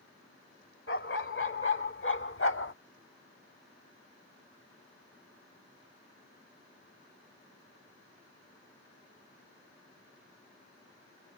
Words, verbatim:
(no speech)